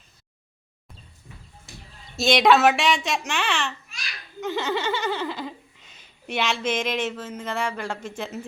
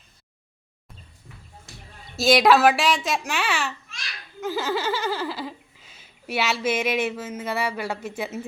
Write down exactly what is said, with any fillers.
ఏ tomato వచ్చేస్తున్నా ఇవాళ బేరేడు అయిపోయింది కదా బిల్డప్ ఇచ్చేస్తుంది